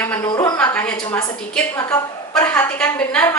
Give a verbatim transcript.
menurun, makannya cuma sedikit, maka perhatikan benar